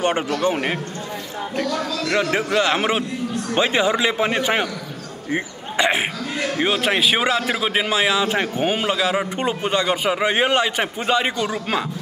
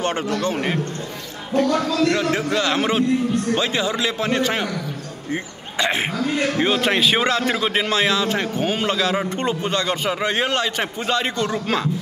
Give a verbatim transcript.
बाट जोगाउने र हाम्रो वैद्यहरूले पनि चाहिँ यो चाहिँ शिवरात्रिको दिनमा यहाँ चाहिँ घोम लगाएर ठुलो पूजा गर्छ र यसलाई चाहिँ पुजारीको रूपमा